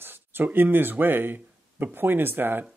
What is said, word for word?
So in this way, the point is that